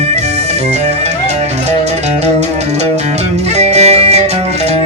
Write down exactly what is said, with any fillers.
(no speech)